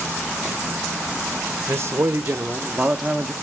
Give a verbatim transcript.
This oily gentleman, Valentine, would you